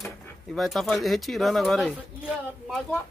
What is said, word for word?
E vai estar tá retirando agora aí. E mais uma...